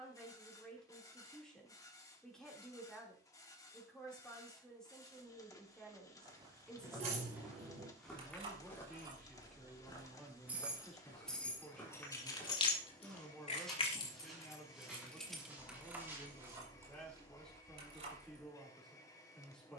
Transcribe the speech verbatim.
Bank is a great institution. We can't do without it. It corresponds to an essential need in families, in society. I wonder what game she was carrying on in London at Christmas before she came here. Some of the more residents sitting out of bed and looking from the northern windows at the vast west front of the cathedral opposite and the spire.